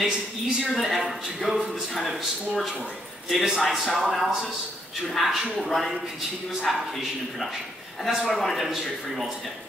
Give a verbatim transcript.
makes it easier than ever to go from this kind of exploratory data science style analysis to an actual running continuous application in production. And that's what I want to demonstrate for you all today.